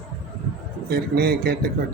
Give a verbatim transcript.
ஏற்கனவே கேட்ட